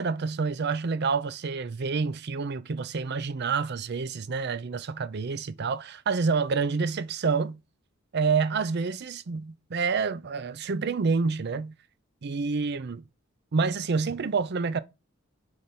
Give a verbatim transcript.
adaptações, eu acho legal você ver em filme o que você imaginava, às vezes, né, ali na sua cabeça e tal. Às vezes é uma grande decepção, é, às vezes é, é surpreendente, né? E, mas assim, eu sempre boto na minha cabeça.